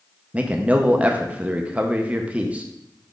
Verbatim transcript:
Make a noble effort for the recovery of your peace.